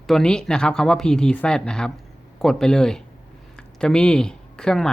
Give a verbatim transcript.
ตัวนี้นะครับคำว่า พี ที แซด นะครับกดไปเลยจะมีเครื่องหมาย